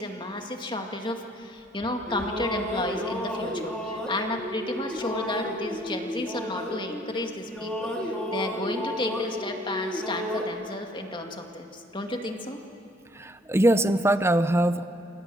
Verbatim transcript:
a massive shortage of you know committed employees in the future, and I'm pretty much sure that these Gen Z's are not to encourage these people. They are going to take a step and stand for themselves in terms of this. Don't you think so? Yes, in fact, I have